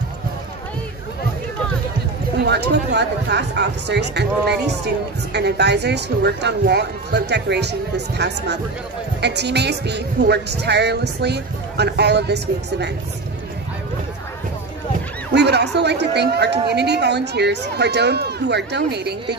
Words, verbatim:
We want to applaud the class officers and the many students and advisors who worked on wall and float decorations this past month, and Team A S B who worked tirelessly on all of this week's events. We would also like to thank our community volunteers who are, do who are donating the